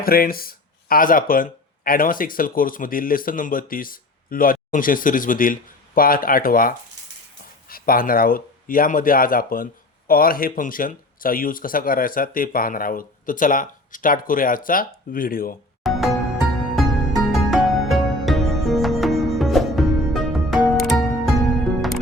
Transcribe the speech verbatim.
Friends, आज आपण advance Excel कोर्समधील लेसन नंबर तीस लॉजिक फंक्शन सिरीजमधील पाठ आठवा पाहणार आहोत. यामध्ये आज आपण ऑर हे फंक्शनचा यूज कसा करायचा ते पाहणार आहोत. तर चला स्टार्ट करूया आजचा व्हिडिओ.